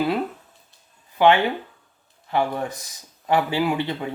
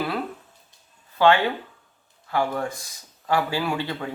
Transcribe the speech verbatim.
in five hours அப்படின்னு முடிக்க போறீங்க.